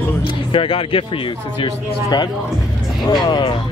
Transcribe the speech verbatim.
Here, I got a gift for you since you're subscribed. Oh.